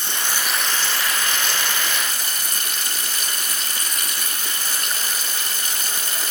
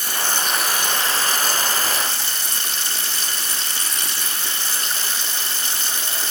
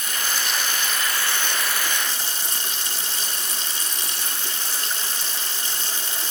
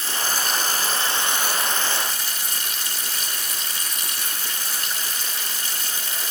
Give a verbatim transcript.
(no speech)